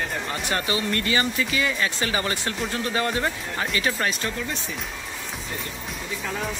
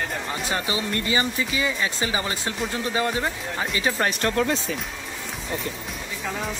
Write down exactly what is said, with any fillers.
আচ্ছা, তো মিডিয়াম থেকে এক্সেল ডাবল এক্সেল পর্যন্ত দেওয়া যাবে, আর এটার প্রাইসটাও পড়বে সেম। ওকে, কালার